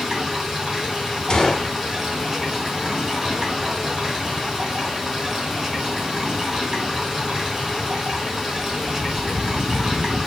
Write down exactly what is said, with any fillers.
(no speech)